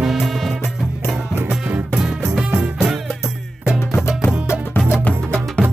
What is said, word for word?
(no speech)